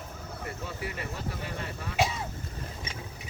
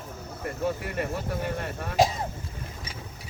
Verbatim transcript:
เป็นตัวที่ไหนว่าจะง่ายๆท่าน